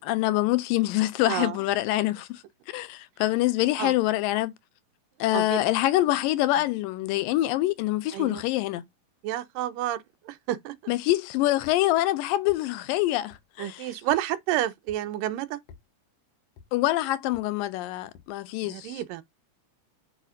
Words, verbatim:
أنا باموت فيه مش بس باحبه آه. الورق العنب فبالنسبة لي آه. حلو ورق العنب. آه آآ جدًا. الحاجة الوحيدة بقى اللي مضايقاني أوي إن ما فيش أيوه. ملوخية هنا. يا خبر! ما فيش ملوخية وأنا باحب الملوخية. ما فيش ولا حتى ف يعني مجمدة؟ ولا حتى مجمدة، ما فيش. غريبة.